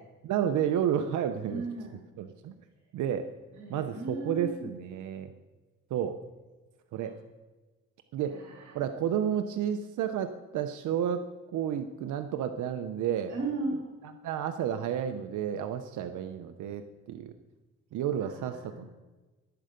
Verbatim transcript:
なので、夜早く寝るっていうことです。で、まずそこですね。と、それ。で、ほら、子供も小さかった小学校行くなんとかってなるんで、だんだん朝が早いので合わせちゃえばいいのでっていう。夜はさっさと